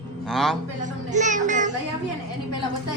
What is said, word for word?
હા પેલા તમને આપણે લઈ આવીએ ને એની પહેલા બતાવી